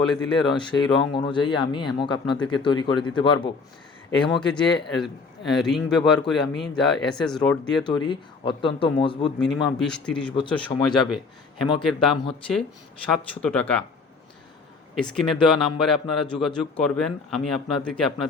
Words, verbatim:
বলে দিলে সেই রং অনুযায়ী আমি হ্যামক আপনাদেরকে তৈরি করে দিতে পারবো। এই হ্যামকে যে রিং ব্যবহার করি আমি, যা এসএস রড দিয়ে তৈরি, অত্যন্ত মজবুত, মিনিমাম বিশ তিরিশ বছর সময় যাবে। হ্যামকের দাম হচ্ছে সাতশত টাকা। স্ক্রিনে দেওয়া নাম্বারে আপনারা যোগাযোগ করবেন, আমি আপনাদেরকে আপনাদের